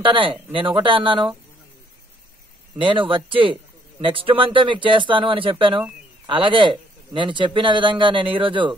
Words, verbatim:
అంటనే నేను ఒకటే అన్నాను, నేను వచ్చి నెక్స్ట్ మంతే మీకు చేస్తాను అని చెప్పాను. అలాగే నేను చెప్పిన విధంగా నేను ఈరోజు